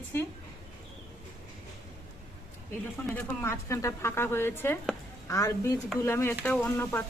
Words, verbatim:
এই দেখুন, এই দেখুন মাঝখানটা ফাঁকা হয়েছে। আর বীজগুলো আমি একটা অন্য পাত্র